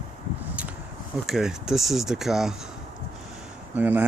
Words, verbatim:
Okay, this is the car. I'm gonna